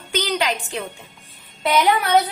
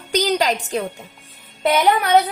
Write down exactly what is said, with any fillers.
तीन टाइप्स के होते हैं। पहला हमारा जो